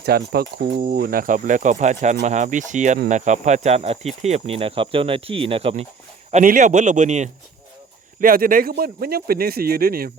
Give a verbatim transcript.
อาจารย์พระครูนะครับแล้วก็พระอาจารย์มหาวิเชียรนะครับพระอาจารย์อาทิเทพนี่นะครับเจ้าหน้าที่นะครับนี่อันนี้เลี้ยวเบิดหรือเบอร์นี่เลี้ยวจะได้คือเบิดมันยังเป็นยังสี่อยู่ด้วยนี่